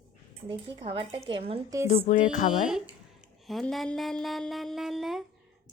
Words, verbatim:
দেখি খাবারটা কেমন টেস্টি। দুপুরের খাবার হ্যাঁ লা লা লা লা লা লা